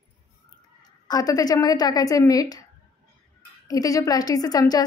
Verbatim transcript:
आता त्याच्यामध्ये टाकायचं आहे मीठ. इथे जो प्लास्टिकचा चमचा